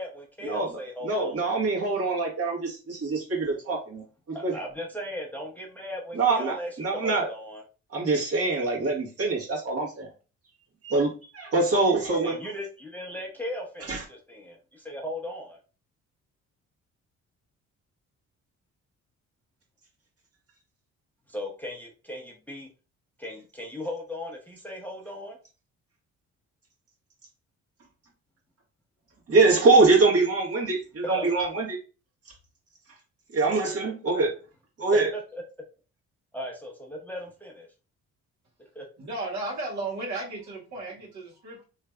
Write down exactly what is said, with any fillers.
We can't no, say hold no, on. No, no, I don't mean hold on like that. I'm just, this is just figurative talking. I'm just saying, don't get mad when no, you I'm not, no, I'm not. On. I'm just saying, like, let me finish. That's all I'm saying. But, but so, so when you didn't, you didn't let Kel finish just then. You said hold on. So can you, can you be, can, can you hold on if he say hold on? Yeah, it's cool. Just don't be long-winded. Just don't be long-winded. Yeah, I'm listening. Go ahead. Go ahead. All right, so so let's let him finish. no, no, I'm not long-winded. I get to the point. I get to the script.